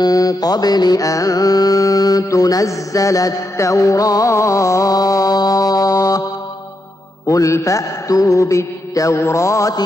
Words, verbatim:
قبل أن تنزل التوراة قل فأتوا بالتوراة